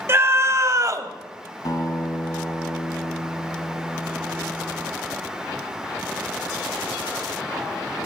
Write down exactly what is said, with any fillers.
No!